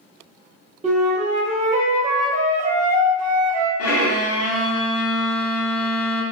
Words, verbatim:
(no speech)